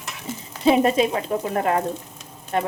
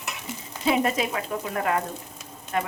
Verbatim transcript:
రెండో చేయి పట్టుకోకుండా రాదు.